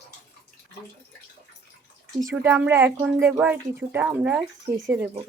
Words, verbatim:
কিছুটা আমরা এখন দেবো আর কিছুটা আমরা শেষে দেবো।